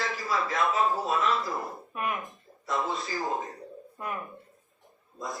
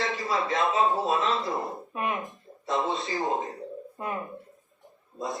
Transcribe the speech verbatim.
किंवा व्यापक हो अनंत हो, तब वो शिव हो गए। बस